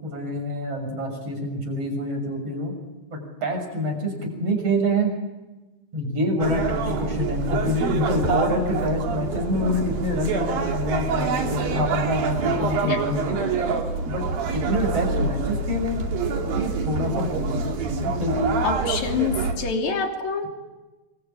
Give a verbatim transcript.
रहे हैं, अंतर्राष्ट्रीय सेंचुरीज हो या जो भी हो, बट टेस्ट मैचेस कितने खेले हैं ये बड़ा ट्रिकी क्वेश्चन है। टेस्ट मैचेस में उन्होंने कितने रन टेस्ट मैचेस खेले थोड़ा सा ऑप्शन चाहिए आपको।